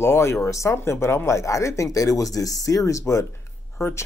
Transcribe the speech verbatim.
lawyer or something, but I'm like, I didn't think that it was this serious, but her